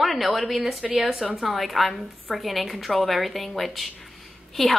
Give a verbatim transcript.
I want to know what to be in this video, so it's not like I'm freaking in control of everything, which he helped